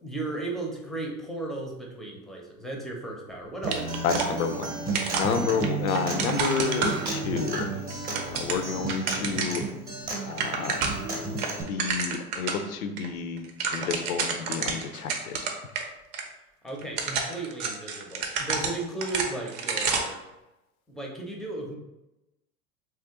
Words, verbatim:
You're able to create portals between places. That's your first power. What else? That's number one. Number uh, number two. Uh, we're going to uh, be able to be invisible and be undetected. Okay, completely invisible. Does it include like your, like can you do